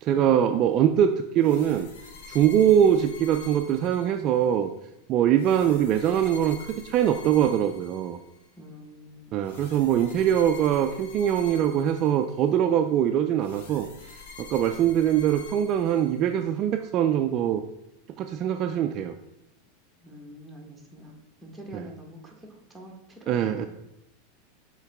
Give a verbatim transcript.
제가 뭐 언뜻 듣기로는 중고 집기 같은 것들 사용해서 뭐 일반 우리 매장하는 거랑 크게 차이는 없다고 하더라고요. 네, 그래서 뭐 인테리어가 캠핑용이라고 해서 더 들어가고 이러진 않아서 아까 말씀드린 대로 평당 한 이백에서 삼백 선 정도 똑같이 생각하시면 돼요. 음, 알겠습니다. 인테리어는 네. 너무 크게 걱정할 필요 네. 없네요.